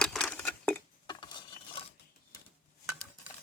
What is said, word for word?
(no speech)